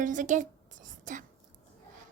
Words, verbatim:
Geçeceğim.